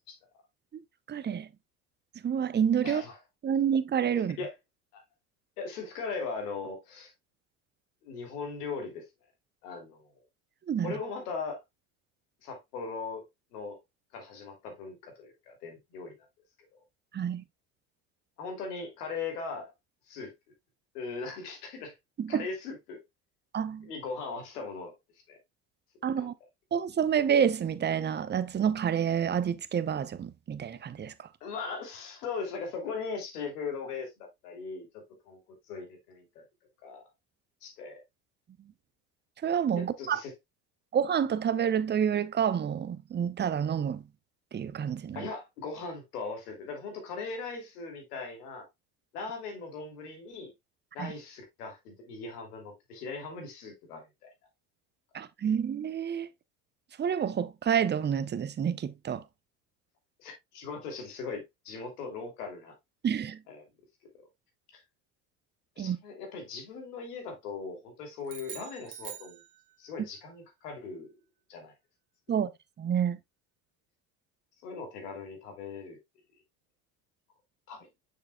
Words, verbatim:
したら。カレー、それはインド料理屋に行かれるんいや、ですいや、スープカレーはあの、日本料理ですね。あの、そうなんです。これもまた札幌のから始まった文化というか、で、料理なんですけど、はい。本当にカレーがスープ、うーん、なんて言ったらいいんだろうカレースープあ、にご飯を合わせたものですね。スープカレー。あの、コンソメベースみたいなやつのカレー味付けバージョンみたいな感じですか？まあ、そうです。なんかそこにシーフードベースだったり、ちょっと豚骨を入れてみたりとかして、それはもうご飯、でずっとせ、ご飯と食べるというよりかはもう、うんただ飲むっていう感じあ、いの。や、ご飯と合わせて、だから本当カレーライスみたいな、ラーメンの丼にはい。ライスが右半分乗ってて、左半分にスープがあるみたいな感あ、じで。へえ。それも北海道のやつですね、きっと。すごい、私すごい地元ローカルな、あれなんですけど。いい。それ、やっぱり自分の家だと、本当にそういう、ラーメンもそうだと思うんですけど、すごい時間かかるじゃないですか。そういうそうですね。そういうのを手軽に食べれるっていう、食べ